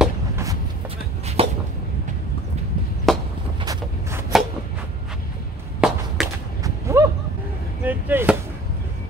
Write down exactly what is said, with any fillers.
Woo! Mid-chase.